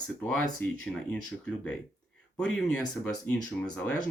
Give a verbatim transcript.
ситуації чи на інших людей. Порівнює себе з іншими залежними